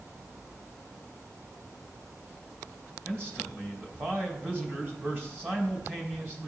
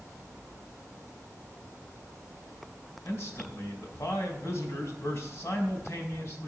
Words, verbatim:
Instantly, the five visitors burst simultaneously